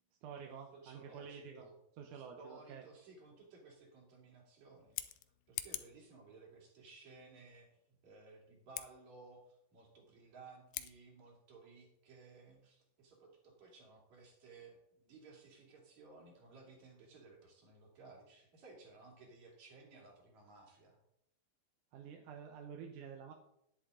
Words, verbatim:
Storico, anche politico, sociologico. Storico, okay. Sì, con tutte queste contaminazioni. Perché è bellissimo vedere queste scene eh, di ballo molto brillanti, molto ricche, e soprattutto poi c'erano queste diversificazioni con la vita invece delle persone locali. E sai, c'erano anche degli accenni alla prima mafia. All'origine della mafia?